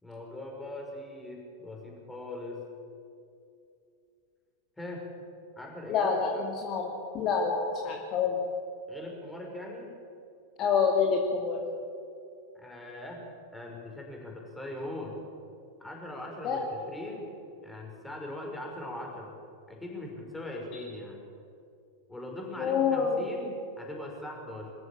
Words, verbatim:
الموضوع بسيط بسيط خالص. ها، عارفة لا الإجابة؟ لا مش عارفة، لا لا مش عارفة والله. غلب حمارك يعني. اه غالب حمار. آه أنت شكلك هتخسري موت. عشرة وعشرة لا. مش عشرين. يعني الساعة دلوقتي عشرة وعشرة، أكيد مش بتساوي عشرين يعني. ولو ضفنا عليهم اه خمسين هتبقى الساعة حداشر.